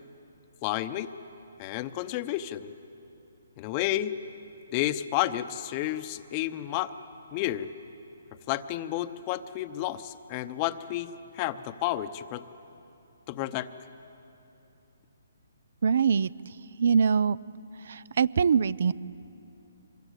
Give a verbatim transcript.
climate, and conservation. In a way, this project serves a ma- mirror, reflecting both what we've lost and what we have the power to, pro- to protect. Right. You know, I've been reading